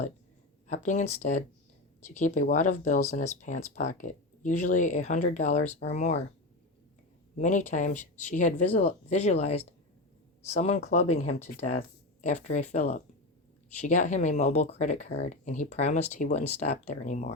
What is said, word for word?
opting instead to keep a wad of bills in his pants pocket, usually a hundred dollars or more. Many times she had visual- visualized someone clubbing him to death after a fill-up. She got him a mobile credit card, and he promised he wouldn't stop there anymore.